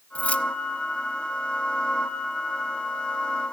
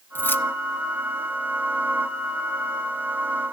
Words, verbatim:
(no speech)